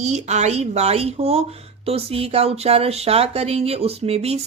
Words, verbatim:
ई आई Y हो तो सी का उच्चारण शा करेंगे, उसमें भी